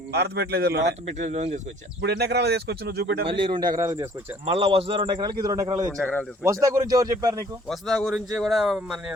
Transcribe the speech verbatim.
Bharat fertiliser Bharat fertiliser తీసుకొచ్చా. ఇప్పుడు ఎన్ని ఎకరాలు తీసుకొచ్చి నువ్వు చూపెట్టాను? మళ్ళీ రెండు ఎకరాలు తీసుకొచ్చా. మళ్ళీ వసుదా రెండు ఎకరాలకి ఇది రెండు ఎకరాలు. వసుదా గురించి ఎవరు చెప్పారు నీకు? వసుదా గురించి కూడా మన